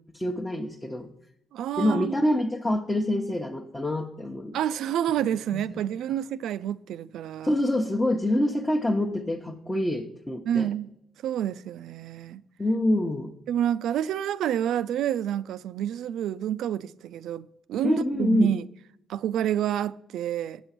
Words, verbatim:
記憶ないんですけど、で、まあ、見た目はめっちゃ変わってる先生だなったなって思いまあ、す。そうですね。やっぱ自分の世界持ってるから。そうそうそう、すごい自分の世界観持っててかっこいいって思っうて。ん、そうですよね。うん。でもなんか私の中では、とりあえずなんかその美術部、文化部でしたけど、運動うんうん部うん。に憧れがあって、